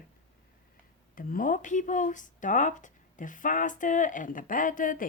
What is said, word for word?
The more people stopped, the faster and the better they